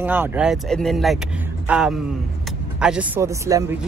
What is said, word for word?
out, right? And then like um I just saw this Lamborghini